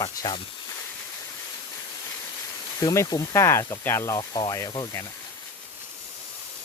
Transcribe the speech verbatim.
ปักชำคือไม่คุ้มค่ากับการรอคอยพวกนั้น